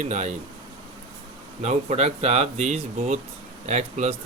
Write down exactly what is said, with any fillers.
nine. Now product of these both x plus